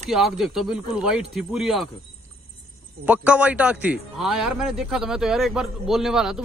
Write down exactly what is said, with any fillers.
उसकी आंख देखता बिल्कुल व्हाइट थी, पूरी आंख पक्का व्हाइट आंख थी। हाँ यार मैंने देखा था, मैं तो यार एक बार बोलने वाला तो